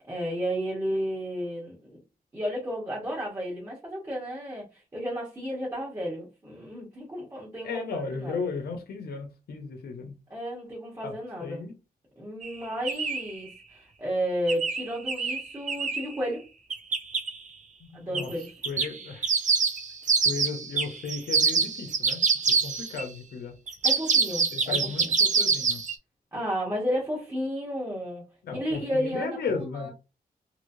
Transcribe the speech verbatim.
É, e aí ele. E olha que eu adorava ele, mas fazer o quê, né? Eu já nasci e ele já tava velho. Não tem como, não tem É, como não, fazer ele nada. veio, ele veio uns quinze anos, quinze, dezesseis anos. É, não tem como fazer nada. Assim, Mas, é, tirando isso, tive o coelho. Adoro nossa, coelho. coelho, coelho eu sei que é meio difícil, né? É complicado de cuidar. É fofinho. Ele é faz fofinho. muito sozinho. Ah, mas ele é fofinho. Não, ele fofinho ele anda é mesmo, né?